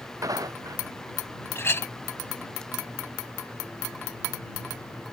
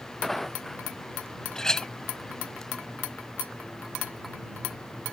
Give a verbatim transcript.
(no speech)